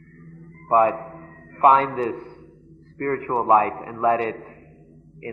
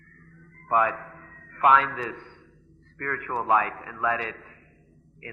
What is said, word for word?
but find this spiritual light and let it